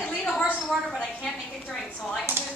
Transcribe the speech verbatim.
I can lead a horse to water, but I can't make it drink, so all I can do is